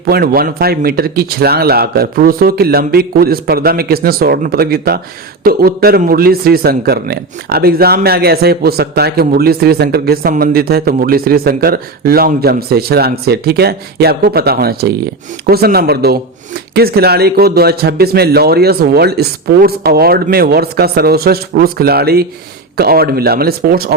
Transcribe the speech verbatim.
Point one five metre की छलांग लगाकर पुरुषों की लंबी कूद स्पर्धा में किसने स्वर्ण पदक जीता? तो उत्तर मुरली श्रीशंकर ने। अब एग्जाम में आगे ऐसा ही पूछ सकता है कि मुरली श्रीशंकर किस संबंधित है? तो मुरली श्रीशंकर लॉन्ग जंप से, छलांग से, ठीक है, ये आपको पता होना चाहिए। क्वेश्चन नंबर दो, किस खिलाड़ी को दो हजार छब्बीस में लॉरियस वर्ल्ड स्पोर्ट्स अवार्ड में वर्ष का सर्वश्रेष्ठ पुरुष खिलाड़ी का अवार्ड मिला? मतलब स्पोर्ट्स